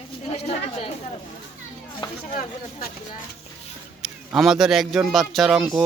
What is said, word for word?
আমাদের একজন বাচ্চার অঙ্ক